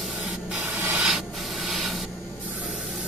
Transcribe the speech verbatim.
(no speech)